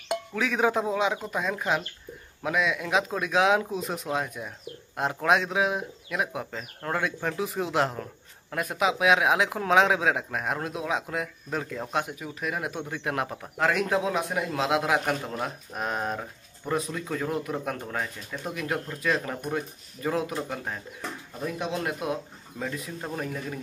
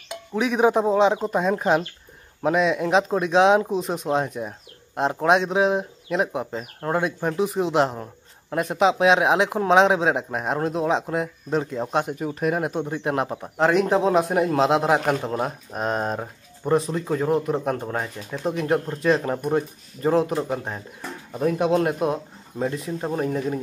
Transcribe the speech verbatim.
कुड़ी गिद्रा तब ओड़ा को तहन खान माने एंगात को डिगान को उसे सोआ है और कोड़ा गिद्रा नेले को पे नोडे फंटूस के उदाहरण माने सेता पयार रे आले खन मांग रे बेरेड अकना और उनी दो ओड़ा कोने दड़ के अवकाश से उठेना नेतो धरी ते ना पता और इन तब नासेना इन मादा धरा कान तबना और पूरा सुलिक को जरो उतर कान तबना है नेतो किन जत फरचे कना पूरा जरो उतर कान तहन अदो इन तब नेतो मेडिसिन तब इन लगे